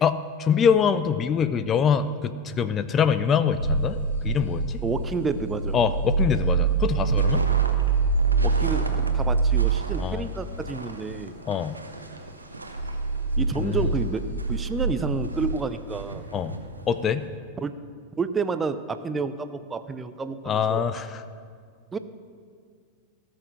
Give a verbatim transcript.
아, 좀비 영화 하면 또 미국의 그 영화 그, 그 뭐냐 드라마 유명한 거 있지 않나? 그 이름 뭐였지? 워킹 데드 맞아. 어, 워킹 데드 맞아. 그것도 봤어 그러면? 워킹 데드 다 봤지. 이거 시즌 어. 텐인가까지 있는데 어. 이 점점 음. 그 십 년 이상 끌고 가니까 어. 어때? 볼, 볼 때마다 앞에 내용 까먹고 앞에 내용 까먹고 아.